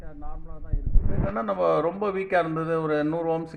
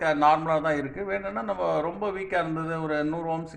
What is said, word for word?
நார்மலாக தான் இருக்குது. வேணும்னா நம்ம ரொம்ப வீக்காக இருந்தது ஒரு நூறு ஓம்ஸ்